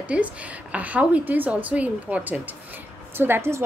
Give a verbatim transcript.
That is uh, how it is also important. So that is what